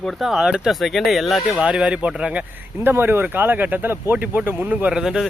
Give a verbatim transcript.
கொடுத்தா அடுத்த செகண்டே எல்லாத்தையும் வாரி வாரி போட்டுறாங்க. இந்த மாதிரி ஒரு காலகட்டத்தில் போட்டி போட்டு முன்னுக்கு வர்றதுன்றது